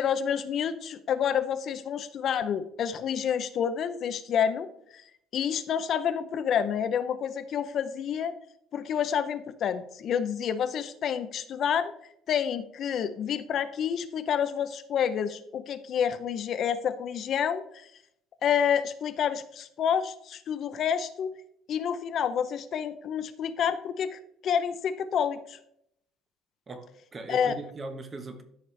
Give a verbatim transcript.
aos meus miúdos, agora vocês vão estudar as religiões todas este ano, e isto não estava no programa, era uma coisa que eu fazia porque eu achava importante. Eu dizia, vocês têm que estudar, têm que vir para aqui explicar aos vossos colegas o que é que é religi- essa religião, uh, explicar os pressupostos, tudo o resto, e no final vocês têm que me explicar porque é que querem ser católicos. Ok, eu tenho aqui algumas coisas a